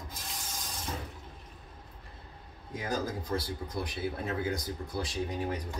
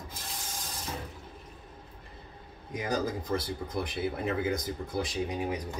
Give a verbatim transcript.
Yeah, I'm not looking for a super close shave. I never get a super close shave anyways with